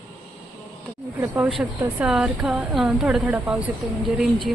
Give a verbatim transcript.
इकडे पाहू शकतो सारखा थोडा थोडा पाऊस येतो, म्हणजे रिमझिम